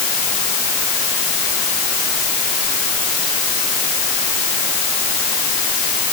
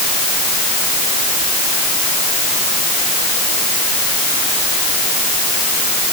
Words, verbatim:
(no speech)